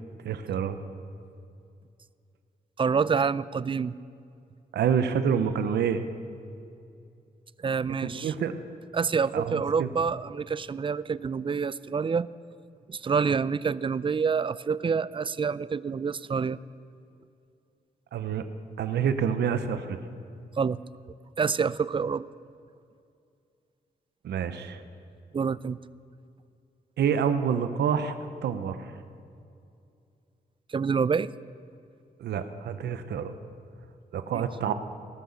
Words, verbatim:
الاختيارات. قارات العالم القديم. ايوه مش فاكر هم كانوا ايه. آه ماشي. آسيا، أفريقيا، أوروبا، أمريكا الشمالية، أمريكا الجنوبية، أستراليا. أستراليا، أمريكا الجنوبية، أفريقيا، آسيا، أمريكا الجنوبية، أستراليا. أمر... امريكا الجنوبيه، اسيا، افريقيا. غلط. آسيا، أفريقيا، أوروبا. ماشي. دورك أنت. ايه اول لقاح اتطور؟ كبد الوبائي. لا هديك اختيارات. لقاح ماشي. التعقم